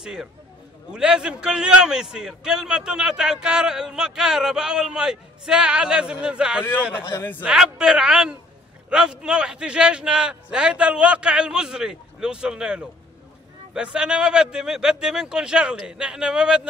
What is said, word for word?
يصير ولازم كل يوم يصير، كل ما تنقطع الكهرباء او المي ساعه لازم ننزل على الشارع نعبر عن رفضنا واحتجاجنا لهيدا الواقع المزري اللي وصلنا له. بس انا ما بدي بدي منكم شغله، نحن ما بدنا